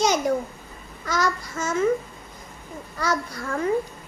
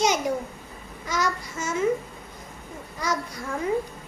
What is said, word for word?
चलो अब हम अब हम